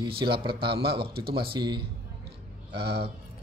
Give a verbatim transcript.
Di sila pertama waktu itu masih uh,